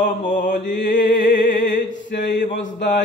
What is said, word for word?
Моліться і воздай.